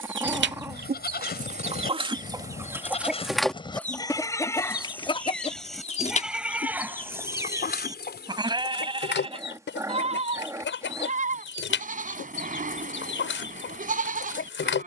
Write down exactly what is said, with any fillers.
(no speech)